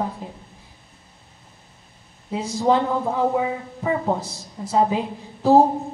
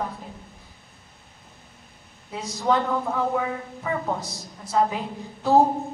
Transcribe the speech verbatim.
Bakit? This is one of our purpose. Ang sabi, to